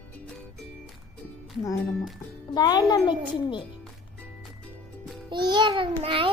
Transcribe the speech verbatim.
నాయనమ్మ నాయనమ్మ ఇచ్చింది.